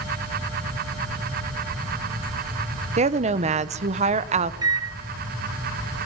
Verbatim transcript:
They're the nomads who hire out